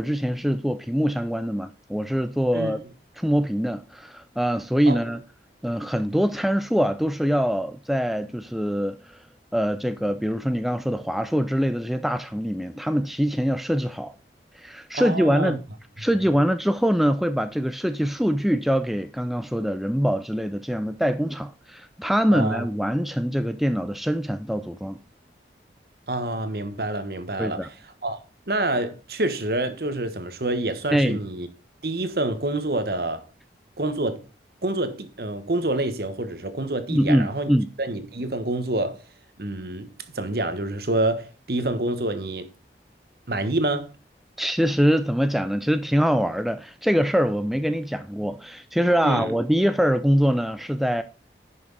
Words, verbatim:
之前是做屏幕相关的嘛，我是做嗯，触摸屏的，呃，所以哦，呢，嗯、很多参数啊都是要在就是呃这个比如说你刚刚说的华硕之类的这些大厂里面，他们提前要设置好，设计完了。哦，设计完了之后呢，会把这个设计数据交给刚刚说的人保之类的这样的代工厂，他们来哦，完成这个电脑的生产到组装。啊，明白了，明白了。对的，哦，那确实就是怎么说，也算是哎，你第一份工作的工作工作地，嗯、工作类型或者是工作地点。然后你觉嗯嗯嗯。得你第一份工作，嗯，怎么讲？就是说第一份工作你满意吗？其实怎么讲呢？其实挺好玩儿的。这个事儿我没跟你讲过。其实啊，我嗯第一份儿工作呢是在